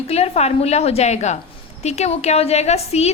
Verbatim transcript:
molecular formula हो जाएगा, ठीक है, वो क्या हो जाएगा, सी